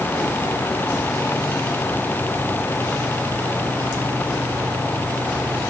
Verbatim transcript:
(no speech)